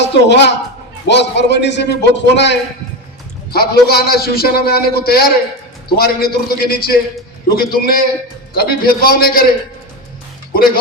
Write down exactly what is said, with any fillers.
तो हुआ बॉस, परवनी से भी बहुत फोन आए, आप लोग आना, शिवसेना में आने को तैयार है तुम्हारे नेतृत्व के नीचे, क्योंकि तुमने कभी भेदभाव नहीं करे पूरे